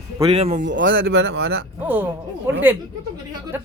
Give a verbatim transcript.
Pwede na mo, ano, di ba na? Ano? Oo, folded.